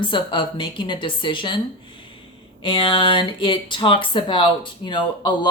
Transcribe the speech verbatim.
Of, of making a decision, and it talks about, you know, a lot